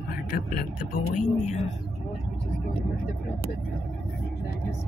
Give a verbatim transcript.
Guarda, planta boa.